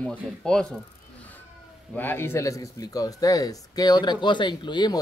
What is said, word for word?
el pozo, ¿va? Y se les explicó a ustedes. ¿Qué otra cosa incluimos?